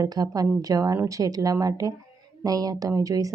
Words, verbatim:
બરખા પણ જવાનું છે એટલા માટે અહીંયા તમે જોઈ શકો